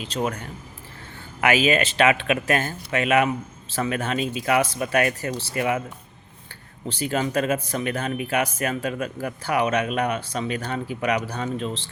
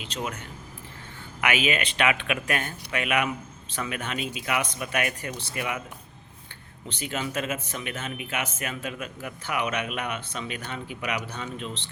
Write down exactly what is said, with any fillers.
निचोड़ है। आइए स्टार्ट करते हैं। पहला हम संवैधानिक विकास बताए थे, उसके बाद उसी का अंतर्गत संविधान विकास से अंतर्गत था, और अगला संविधान की प्रावधान जो उसका